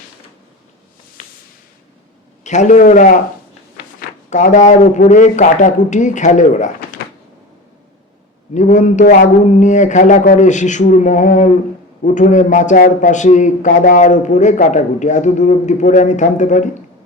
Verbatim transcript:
খেলে ওরা কাদার উপরে কাটাকুটি খেলে ওরা, নিবন্ত আগুন নিয়ে খেলা করে শিশুর মহল, উঠোনে মাচার পাশে কাদার উপরে কাটাকুটি। এত দূর অব্দি পরে আমি থামতে পারি।